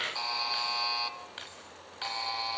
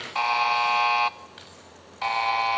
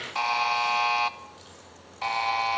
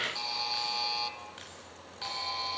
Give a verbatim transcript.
(no speech)